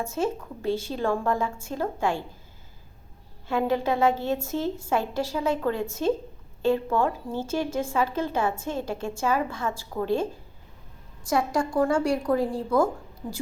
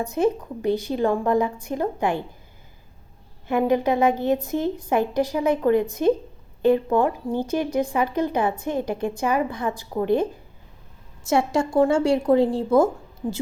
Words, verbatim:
আছে, খুব বেশি লম্বা লাগছিল তাই হ্যান্ডেলটা লাগিয়েছি, সাইডটা সেলাই করেছি। এরপর নিচের যে সার্কেলটা আছে এটাকে চার ভাঁজ করে চারটা কোণা বের করে নিব।